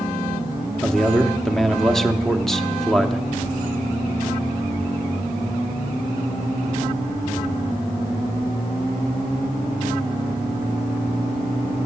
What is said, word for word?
of the other, the man of lesser importance, Flood.